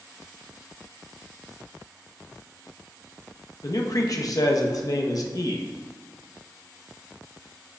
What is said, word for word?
The new creature says its name is Eve.